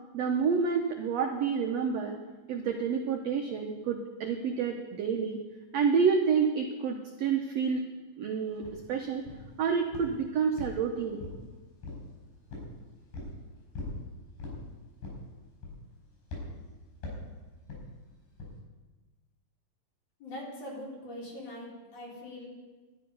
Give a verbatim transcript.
The moment what we remember if the teleportation could repeat it daily, and do you think it could still feel mm, special, or it could become a routine? That's a good question. I, I feel.